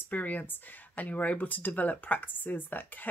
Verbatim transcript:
experience, and you were able to develop practices that kept